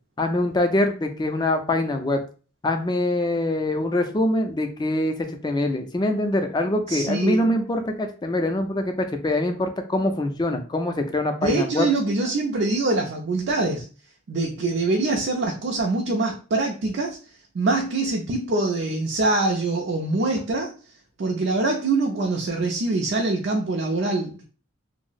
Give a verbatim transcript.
Hazme un taller de qué es una página web. Hazme un resumen de qué es H T M L. ¿Sí me va a entender? Algo que a mí no me Sí, importa qué H T M L, no me importa qué P H P, a mí me importa cómo funciona, cómo se crea una de página hecho es web. lo que yo siempre digo de las facultades, de que debería hacer las cosas mucho más prácticas, más que ese tipo de ensayo o muestra, porque la verdad que uno cuando se recibe y sale al campo laboral